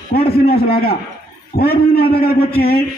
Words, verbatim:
కోట శ్రీనివాస లాగా కోట శ్రీనివాస దగ్గరకు వచ్చి